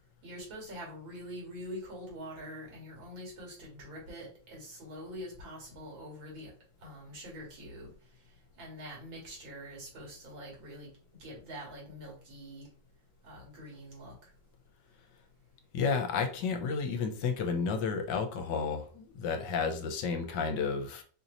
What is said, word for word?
You're supposed to have really, really cold water, and you're only supposed to drip it as slowly as possible over the um, sugar cube. And that mixture is supposed to like really give that like milky uh, green look. Yeah, I can't really even think of another alcohol that has the same kind of